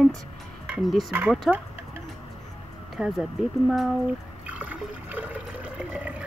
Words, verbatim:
in this bottle. It has a big mouth.